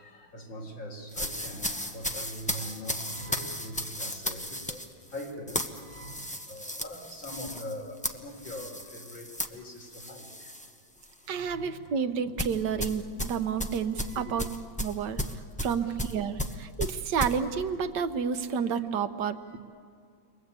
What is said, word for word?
as much as I can. What I will not translate hikers. What are some of the some of your favorite places to hike? I have a favorite trailer in the mountains about an hour from here. It's challenging, but the views from the top are